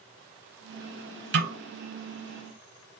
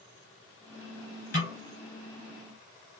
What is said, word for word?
(no speech)